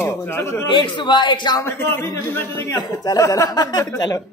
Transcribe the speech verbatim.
एक सुबह एक शाम चलो चलो चलो